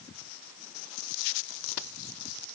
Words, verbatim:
(no speech)